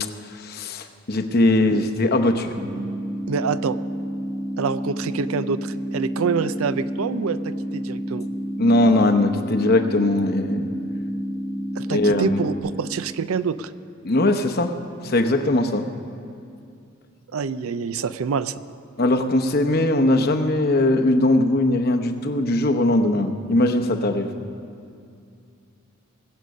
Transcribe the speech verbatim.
J'étais, j'étais abattu. Mais attends, elle a rencontré quelqu'un d'autre. Elle est quand même restée avec toi ou elle t'a quitté directement? Non, non, elle m'a quitté directement. Elle t'a Et, et, quitté euh, pour, pour partir chez quelqu'un d'autre. ouais, c'est ça. C'est exactement ça. Aïe, aïe, aïe, ça fait mal ça. Alors qu'on s'aimait, on n'a jamais euh, eu d'embrouille ni rien du tout, du jour au lendemain. Imagine ça t'arrive.